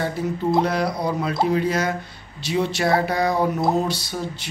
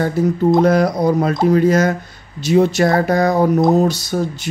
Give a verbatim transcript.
setting tool है और multimedia है, जियो चैट है और नोट्स